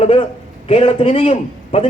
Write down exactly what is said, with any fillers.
കേരളത്തിൽ ഇനിയും